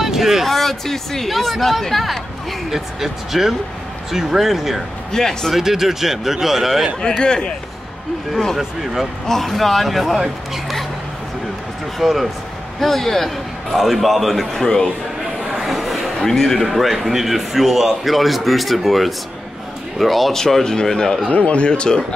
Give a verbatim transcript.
Yes. R O T C. No, it's we're nothing. Going back. It's it's gym. So you ran here. Yes. So they did their gym. They're good. All right. We're good. Yeah. Bro, that's me, bro. Oh no, I need a hug. Let's do, let's do photos. Hell yeah. Alibaba and the crew. We needed a break. We needed to fuel up. Look at all these boosted boards. They're all charging right now. Is there one here too?